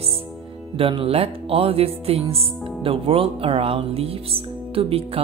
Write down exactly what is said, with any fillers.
Don't let all these things the world around lives to become